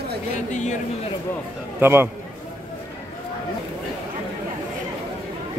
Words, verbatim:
yirmi lira bu hafta. Tamam.